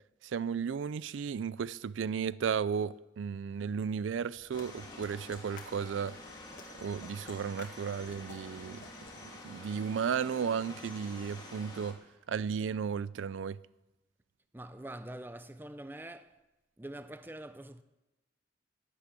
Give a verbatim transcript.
Siamo gli unici in questo pianeta o mm, nell'universo oppure c'è qualcosa o di sovrannaturale, di, di umano o anche di appunto alieno oltre a noi? Ma guarda, allora, secondo me dobbiamo partire dal presupposto